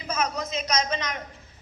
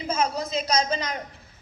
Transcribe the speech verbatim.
भागों से कार्बन